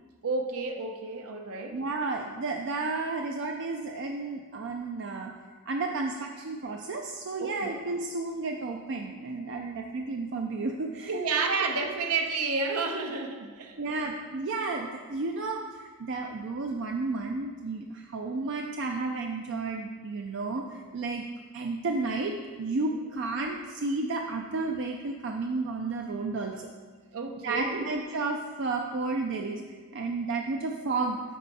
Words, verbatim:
Okay, okay, all right. Yeah, the, the resort is in on uh, under construction process. So yeah, Okay. it will soon get opened, and I will definitely inform you. Yeah, yeah, definitely. Yeah, yeah. th- You know that those one month, you, how much I have enjoyed. You know, like at the night, you can't see the other vehicle coming on the road also. That Okay. much of uh, cold there is, and that much of fog.